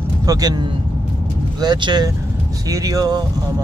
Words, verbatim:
fucking leche, Sirio, um,